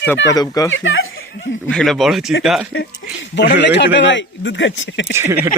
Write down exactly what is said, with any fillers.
থপকা থপকা একটা বড় চিতা বড় ছোট ভাই দুধ খাচ্ছে।